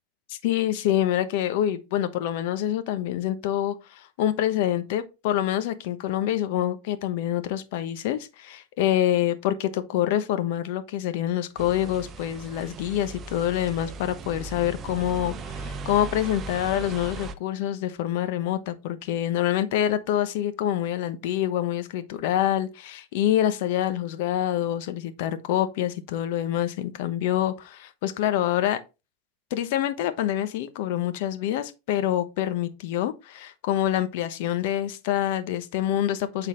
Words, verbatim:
Sí, sí, mira que, uy, bueno, por lo menos eso también sentó un precedente, por lo menos aquí en Colombia y supongo que también en otros países, eh, porque tocó reformar lo que serían los códigos, pues las guías y todo lo demás para poder saber cómo, cómo presentar ahora los nuevos recursos de forma remota, porque normalmente era todo así como muy a la antigua, muy escritural, ir hasta allá al juzgado, solicitar copias y todo lo demás. En cambio, pues claro, ahora tristemente, la pandemia sí cobró muchas vidas, pero permitió como la ampliación de esta de este mundo, esta posibilidad